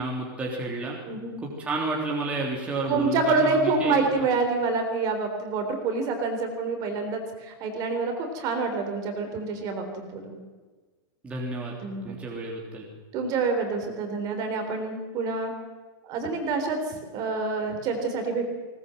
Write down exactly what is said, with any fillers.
हां, मुद्दा छेडला. हं, हं. खूप छान वाटलं मला या विषयावर बोलून कारण तुमच्याकडूनही तुम्ही खूप जे माहिती मिळाली मला, की या बाबतीत वॉटर पोलिस हा कन्सेप्ट पण मी पहिल्यांदाच ऐकला आणि मला खूप छान वाटलं तुमच्याकडे तुमच्याशी या बाबतीत बोलून. धन्यवाद धन्यवाद. तुमच्या वेळेबद्दल. तुमच्या वेळेबद्दल सुद्धा धन्यवाद आणि आपण पुन्हा अजून एकदा अशाच अ, चर्चेसाठी भेटू.